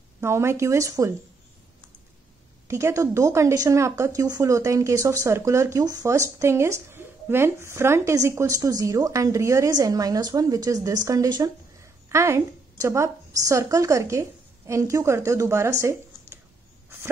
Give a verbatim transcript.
Now my Q is full. ठीक है, तो दो कंडीशन में आपका क्यू फुल होता है in case of circular queue. First thing is when front is equals to zero and rear is n minus one, which is this condition, and जब आप सर्कल करके एन क्यू करते हो दोबारा से,